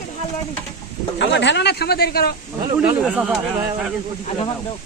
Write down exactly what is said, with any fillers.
থামো ঢালো না থামো দেরি করো